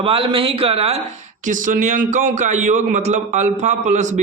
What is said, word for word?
सवाल में ही कह रहा है कि शून्यंकों का योग मतलब अल्फा प्लस